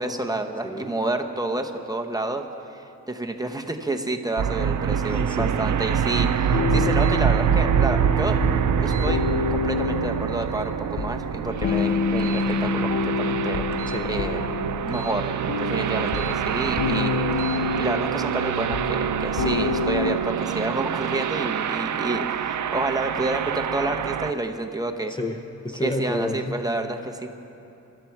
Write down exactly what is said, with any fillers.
eso, la verdad, y mover todo eso a todos lados, definitivamente que sí te va a subir el precio Sí. bastante. Y sí, sí se nota, y la verdad es que la- yo estoy completamente de acuerdo de pagar un poco más y porque me den un espectáculo completamente Sí. eh, mejor, definitivamente que sí. Y, y la verdad es que son cambios buenos que, que sí estoy abierto a que sigan ocurriendo y, y- y ojalá me pudieran invitar todos los artistas y los incentivo a que, Sí, estoy que de sigan acuerdo. así, pues la verdad es que sí.